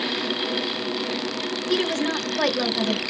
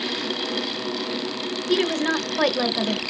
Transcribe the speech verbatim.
Peter was not quite like other